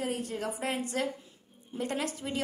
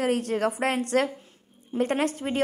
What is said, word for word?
लीजिएगा फ्रेंड्स। मिलता है नेक्स्ट वीडियो।